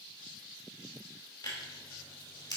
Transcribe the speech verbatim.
(no speech)